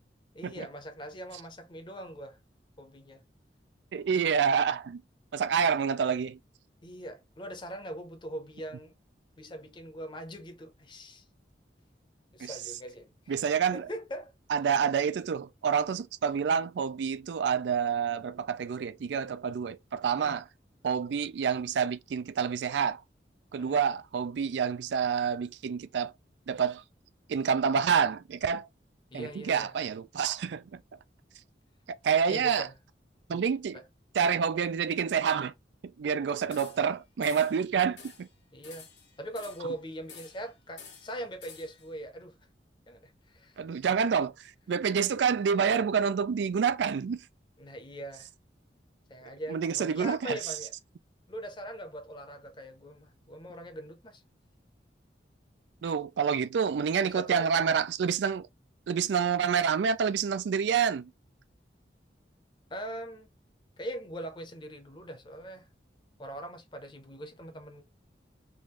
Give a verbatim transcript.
Iya, masak nasi sama masak mie doang gua hobinya. Iya. Masak air mau nggak lagi. Iya, lu ada saran nggak? Gue butuh hobi yang bisa bikin gue maju gitu. Bisa juga sih. Biasanya kan ada ada itu tuh, orang tuh suka bilang hobi itu ada berapa kategori ya, tiga atau apa dua. Pertama, hobi yang bisa bikin kita lebih sehat. Kedua, hobi yang bisa bikin kita dapat income tambahan, ya kan? Yang iya, ketiga iya. apa ya, lupa. Kayaknya mending cari hobi yang bisa bikin sehat deh, biar gak usah ke dokter, menghemat duit kan. Iya, tapi kalau gue hobi yang bikin sehat, sayang B P J S gue ya, aduh. Aduh, jangan dong. B P J S itu kan dibayar bukan untuk digunakan. Nah iya. Sayang aja. Mending bisa digunakan. Ya, ya? Lu ada saran nggak buat olahraga kayak gue mah? Gue mah orangnya gendut, Mas. Duh, kalau gitu mendingan ikut yang rame-rame. Lebih seneng lebih seneng rame-rame atau lebih seneng sendirian? Um, kayaknya gue lakuin sendiri dulu dah, soalnya orang-orang masih pada sibuk juga sih, teman-teman